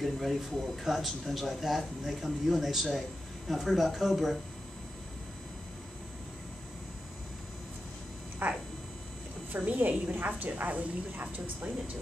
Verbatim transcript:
getting ready for cuts and things like that, and they come to you and they say, now I've heard about Cobra. I, for me, you would have to, I would, you would have to explain it to them.